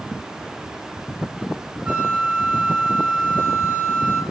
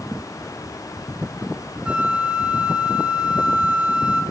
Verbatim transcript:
(no speech)